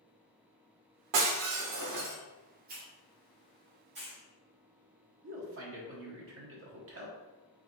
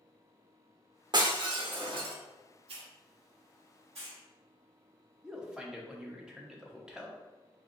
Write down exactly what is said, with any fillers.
You'll find out when you return to the hotel.